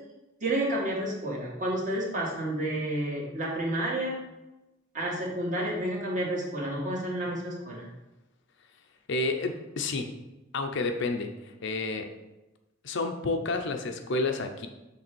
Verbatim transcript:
Tiene que cambiar de escuela. Cuando ustedes pasan de la primaria a la secundaria, tienen que cambiar de escuela, no pueden estar en la misma escuela. Eh, eh, sí, aunque depende. Eh, son pocas las escuelas aquí.